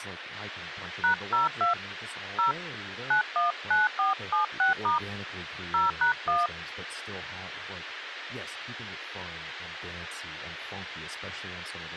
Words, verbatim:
like, I can punch them into logic and they're just all there, you know? Like, okay, organically creating those things, but still have, like, yes, keeping it fun and dancey and funky, especially on some of the